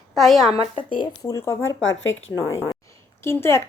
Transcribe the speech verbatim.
তাই আমারটাতে full cover perfect নয়, কিন্তু একটা